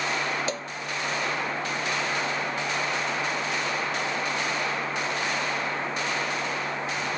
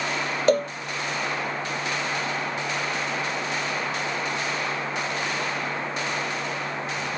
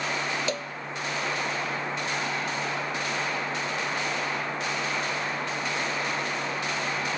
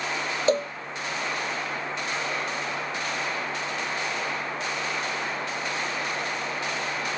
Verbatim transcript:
(no speech)